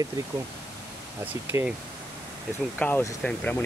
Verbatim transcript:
eléctrico, así que es un caos esta empresa municipal.